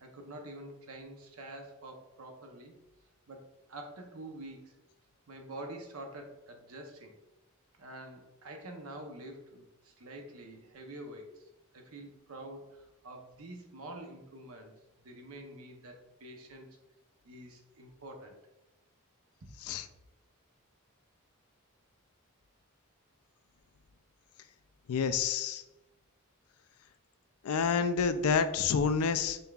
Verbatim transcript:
I could not even climb stairs po- properly. But after two weeks, my body started adjusting, and I can now lift slightly heavier weights. I feel proud of these small improvements. They remind me that patience is important. Yes, and that soreness